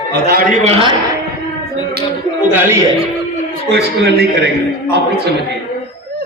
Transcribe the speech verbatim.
और दाढ़ी बढ़ाए उधारी है, इसको एक्सप्लेन नहीं करेंगे, आप लोग समझिए।